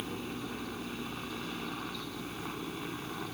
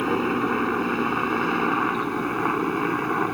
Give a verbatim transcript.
(no speech)